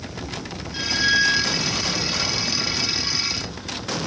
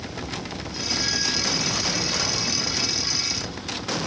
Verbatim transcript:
(no speech)